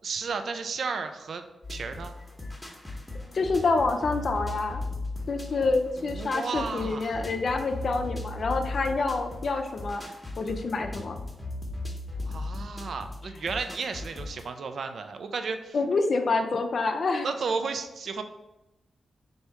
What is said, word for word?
是啊，但是馅儿和皮儿呢？就是在网上找呀，就是去刷视频里面，人家会教你嘛，然后他要要什么，我就去买什么。啊，原来你也是那种喜欢做饭的，我感觉我不喜欢做饭。那怎么会喜欢